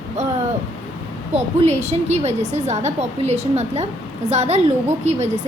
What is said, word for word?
population की वजह से, ज़्यादा पॉपुलेशन मतलब ज़्यादा लोगों की वजह से